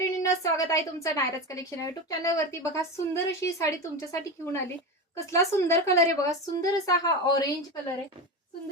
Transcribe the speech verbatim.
स्वागत आहे तुमचं नायराज कलेक्शन युट्यूब चॅनल वरती। बघा सुंदर अशी साडी तुमच्यासाठी घेऊन आली। कसला सुंदर कलर आहे बघा, सुंदर असा हा ऑरेंज कलर आहे।